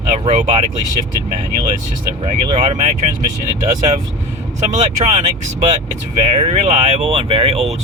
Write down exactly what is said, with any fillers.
a robotically shifted manual. It's just a regular automatic transmission. It does have some electronics, but it's very reliable and very old